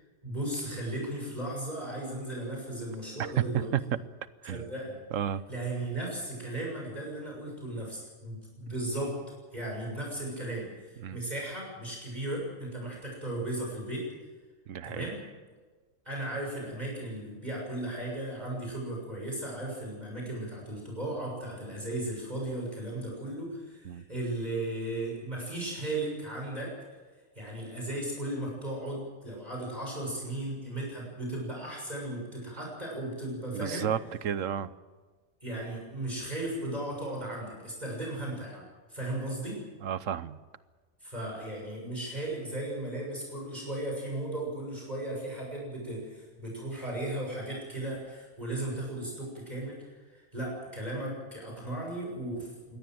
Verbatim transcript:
بُص، خلّيتني في لحظة عايز أنزل أنفّذ المشروع ده دلوقتي، صدّقني. آه. لإن نفس كلامك ده اللي أنا قُلته لنفسي، ب بالضبط، يعني نفس الكلام. إمم. مساحة مش كبيرة، أنت محتاج ترابيزة في البيت، دي حقيقة. تمام؟ أنا عارف الأماكن اللي بتبيع كل حاجة، عندي خبرة كويسة، عارف الأماكن بتاعة الطباعة، بتاعة الأزايز الفاضية، الكلام ده كله. إمم. ال ما فيش هالك عندك، يعني الأزايز كل ما بتقعد لو قعدت عشر سنين قيمتها بتبقى أحسن وبتتعتق وبتبقى فاهم؟ بالضبط كده، آه. يعني مش خايف بضاعة تقعد عندك، استخدمها أنت يا عم، فاهم قصدي؟ آه، فاهمك. فيعني مش هالك زي الملابس كل شوية في موضة وكل شوية في حاجات بت... بتروح عليها وحاجات كده ولازم تاخد ستوك كامل. لا كلامك أقنعني و